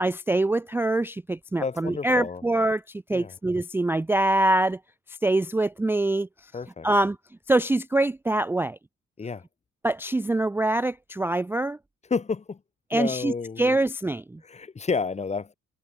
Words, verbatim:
I stay with her, she picks me up That's from the wonderful. airport, she Yeah. takes me to see my dad, stays with me, Perfect. um, so she's great that way. Yeah. But she's an erratic driver and she No. scares me. Yeah, I know that